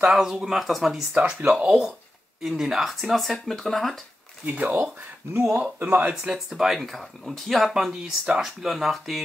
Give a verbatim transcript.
da so gemacht, dass man die Starspieler auch in den achtzehner Set mit drin hat. Hier, hier auch. Nur immer als letzte beiden Karten. Und hier hat man die Starspieler nach den